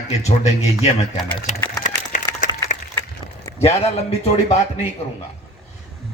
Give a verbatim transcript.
के छोड़ेंगे, ये मैं कहना चाहता हूं। ज्यादा लंबी चौड़ी बात नहीं करूंगा।